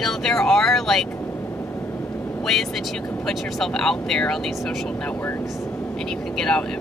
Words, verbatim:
Now, there are, like, ways that you can put yourself out there on these social networks, and you can get out